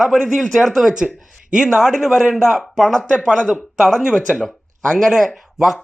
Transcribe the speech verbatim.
പരിധിയിൽ ചേർത്ത് വെച്ച് ഈ നാടിന് വരേണ്ട പണത്തെ പലതും തടഞ്ഞു വെച്ചല്ലോ. അങ്ങനെ